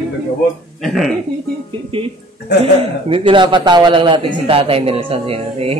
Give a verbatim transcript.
Pinapatawa lang natin si Tatay Nelson.